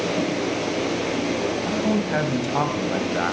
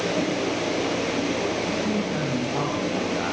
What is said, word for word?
Who hasn't talked like that?